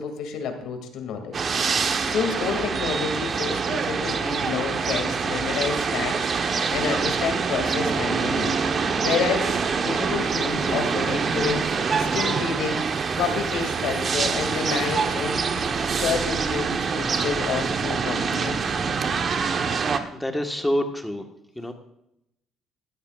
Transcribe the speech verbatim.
superficial approach to knowledge. Since more technology focuses on learn text, memorize facts, and understand process manually, whereas digital tools often encourage instant reading, copy-paste culture, and rely on search engines instead of information. That is so true. You know,